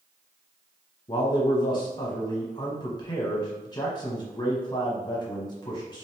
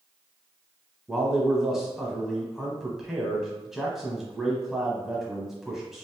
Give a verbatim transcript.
While they were thus utterly unprepared, Jackson's gray-clad veterans pushed